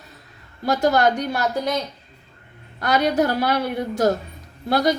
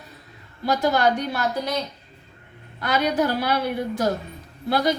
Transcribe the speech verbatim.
मतवादी मातले आर्य धर्माविरुद्ध मग